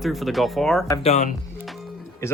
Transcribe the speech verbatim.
through for the Golf R. I've done